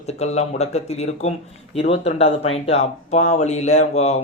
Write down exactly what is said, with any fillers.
முடக்கத்தில் இருக்கும். இருபத்தி ரெண்டாவது பாயிண்ட், அப்பா வழியில் உங்கள்